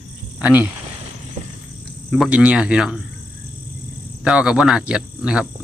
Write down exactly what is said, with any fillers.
อันนี้บ่กินเงี้ยพี่น้องแต่ว่ากับบ่น่าเกลียดนะครับ